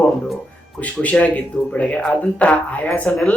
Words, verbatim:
ಖುಷಿ ಖುಷಿಯಾಗಿದ್ದು ಬೆಳಗ್ಗೆ ಆದಂತಹ ಆಯಾಸನೆಲ್ಲ